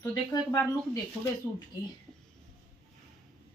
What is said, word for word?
तो देखो एक बार लुक देखो बे सूट की।